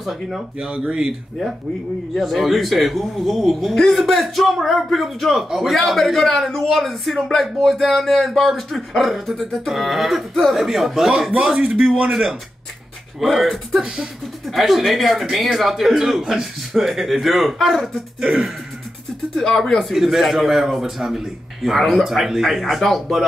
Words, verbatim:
like, you know. Y'all agreed. Yeah, we, we yeah. So you said who, who, who? He's the best drummer to ever pick up the drums. Oh, well, y'all better go down to New Orleans and see them black boys down there in Bourbon Street. Uh, they be on buckets. Ross used to be one of them. Word. Actually, they be having the bands out there too. They do. Alright, we gonna see. He's the best drummer ever over Tommy Lee. You know, I don't know. I, I, I don't, but. Uh,